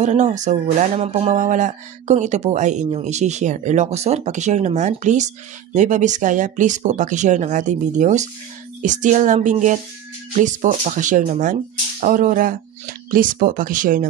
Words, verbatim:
Pero no, so wala naman pong mawawala kung ito po ay inyong isi-share. Ilocosur, pakishare naman, please. Nueva Vizcaya, please po pakishare ng ating videos. Still ng Benguet, please po pakishare naman. Aurora, please po pakishare naman.